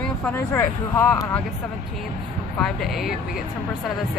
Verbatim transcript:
Doing a fundraiser at Hoo Ha on August seventeenth from five to eight. We get ten percent of the sales.